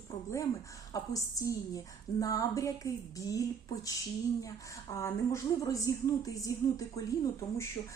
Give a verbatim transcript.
проблеми, а постійні набряки, біль, печіння, неможливо розігнути і зігнути коліно, тому що